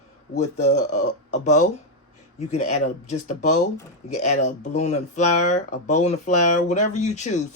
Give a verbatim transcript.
with a, a, a bow. You can add a just a bow. You can add a balloon and flower, a bow and a flower, whatever you choose.